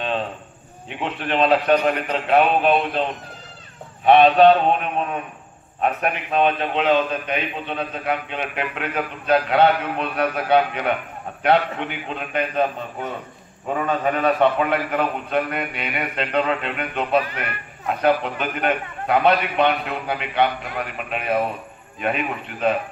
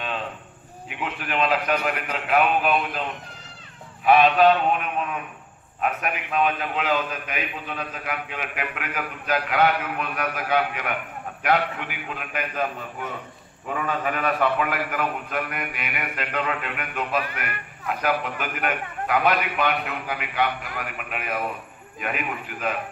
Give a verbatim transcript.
ही गोष्ट जेव्हा लक्षात आली तर गावोगाव जाऊन हा आजार होऊ नये म्हणून आर्सेनिक नावाच्या गोळ्या होत्या त्याही पोचवण्याचं काम केलं. टेम्परेचर तुमच्या घरात येऊन मोजण्याचं काम केलं. त्यात कुणी क्वारंटाईनचा कोरोना झालेला सापडला की त्याला उचलणे, नेणे, सेंटरवर ठेवणे, जोपासणे अशा पद्धतीने सामाजिक बांध ठेवून आम्ही काम करणारी मंडळी आहोत. याही गोष्टीचा